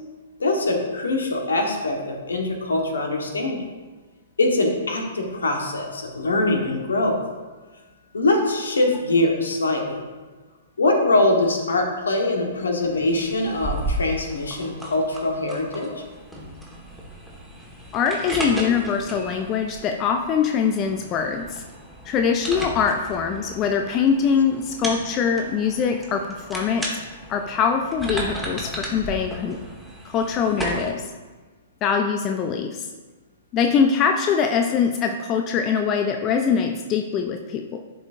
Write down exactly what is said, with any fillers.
That's a crucial aspect of intercultural understanding. It's an active process of learning and growth. Let's shift gears slightly. What role does art play in the preservation of transmission of cultural heritage? Art is a universal language that often transcends words. Traditional art forms, whether painting, sculpture, music, or performance, are powerful vehicles for conveying cultural narratives, values, and beliefs. They can capture the essence of culture in a way that resonates deeply with people.